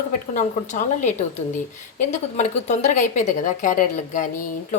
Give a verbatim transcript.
పెట్టుకున్నాం అనుకోండి చాలా లేట్ అవుతుంది. ఎందుకు మనకు తొందరగా అయిపోయేది కదా క్యారియర్లకు కానీ ఇంట్లో